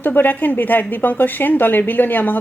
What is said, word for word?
বক্তব্য রাখেন বিধায়ক দীপঙ্কর সেন, দলের বিলোনিয়া